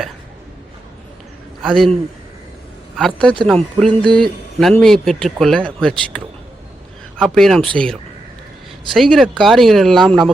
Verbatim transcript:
அதன் அர்த்தத்தை நாம் புரிந்து நன்மையை பெற்றுக்கொள்ள முயற்சிக்கிறோம். அப்படியே நாம் செய்கிறோம். செய்கிற காரியங்கள் எல்லாம் நமக்கு